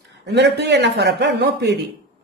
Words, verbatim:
Numero due என்ன வரப்ப no P D.